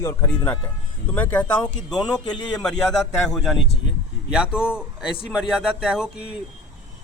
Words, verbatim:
और खरीदना क्या। तो मैं कहता हूं कि दोनों के लिए ये मर्यादा तय हो जानी चाहिए। या तो ऐसी मर्यादा तय हो कि